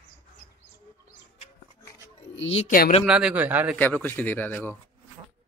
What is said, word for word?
ये कैमरे में ना देखो यार, कैमरा कुछ नहीं दिख रहा है देखो।